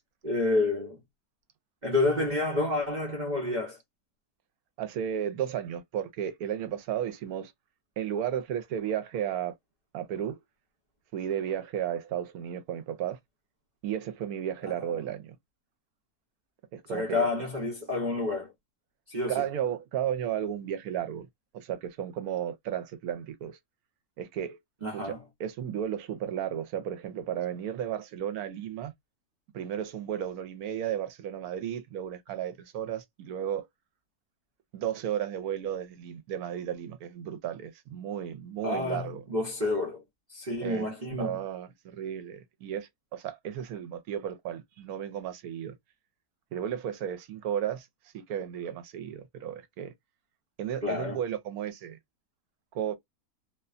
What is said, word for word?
Eh, entonces tenías dos años que no volvías. Hace dos años, porque el año pasado hicimos, en lugar de hacer este viaje a, a Perú, fui de viaje a Estados Unidos con mis papás y ese fue mi viaje largo del Ah, año. Es o sea como que cada que año salís a algún lugar, sí o cada sí. año, cada año hago algún viaje largo, o sea que son como transatlánticos. Es que, pucha, Ajá. es un vuelo súper largo, o sea, por ejemplo, para venir de Barcelona a Lima, primero es un vuelo de una hora y media de Barcelona a Madrid, luego una escala de tres horas y luego doce horas de vuelo desde Lim- de Madrid a Lima, que es brutal, es muy, muy Ah, largo. doce euros. Sí, me Es, imagino. ah, es horrible. Y es, o sea, ese es el motivo por el cual no vengo más seguido. Si el vuelo fuese de cinco horas, sí que vendría más seguido, pero es que en, e- en un Claro. vuelo como ese, co-